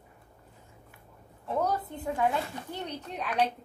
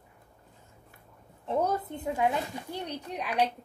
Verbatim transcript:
Oh, Caesars, I like the kiwi too. I like the